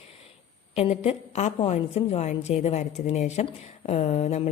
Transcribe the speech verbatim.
എന്നിട്ട് ആ പോയിന്റ്സും ജോയിൻ ചെയ്ത് വരച്ചതിന് ശേഷം നമ്മൾ